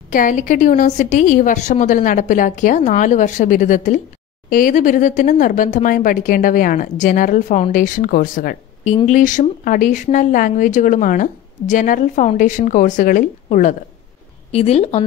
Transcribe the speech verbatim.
Calicut university ഈ വർഷം മുതൽ നടപ്പിലാക്കിയ നാല് വർഷ ബിരുദത്തിൽ ഏത് ബിരുദത്തിനും നിർബന്ധമായും പഠിക്കേണ്ടവയാണ് ജനറൽ ഫൗണ്ടേഷൻ കോഴ്സുകൾ. ഇംഗ്ലീഷും അഡീഷണൽ ലാംഗ്വേജുകളുമാണ് ജനറൽ ഫൗണ്ടേഷൻ കോഴ്സുകളിൽ ഉള്ളത്. ഇതിൽ